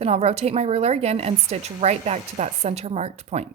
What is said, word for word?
Then I'll rotate my ruler again and stitch right back to that center marked point.